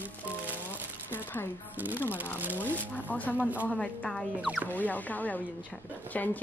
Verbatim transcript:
有提子同埋藍莓。我想問我係咪大型好友交友現場？張張。